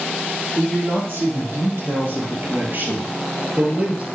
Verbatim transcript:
We do not see the details of the connection, the link